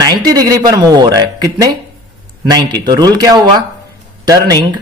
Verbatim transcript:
ninety degree पर move हो रहा है, कितने नाइंटी, तो रूल क्या हुआ, टर्निंग